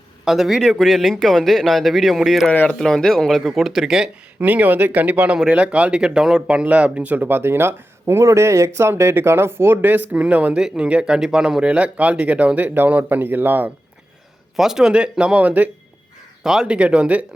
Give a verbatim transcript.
அந்த வீடியோக்குரிய லிங்க்கை வந்து நான் இந்த வீடியோ முடிகிற இடத்துல வந்து உங்களுக்கு கொடுத்துருக்கேன். நீங்கள் வந்து கண்டிப்பான முறையில் கால் டிக்கெட் டவுன்லோட் பண்ணல அப்படின்னு சொல்லிட்டு பார்த்தீங்கன்னா உங்களுடைய எக்ஸாம் டேட்டுக்கான ஃபோர் டேஸ்க்கு முன்ன வந்து நீங்கள் கண்டிப்பான முறையில் கால் டிக்கெட்டை வந்து டவுன்லோட் பண்ணிக்கலாம். ஃபஸ்ட்டு வந்து நம்ம வந்து கால் டிக்கெட் வந்து